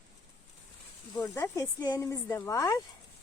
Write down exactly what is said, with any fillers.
Burada fesleğenimiz de var.